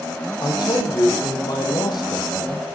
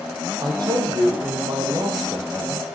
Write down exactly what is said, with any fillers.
I told you in my last letter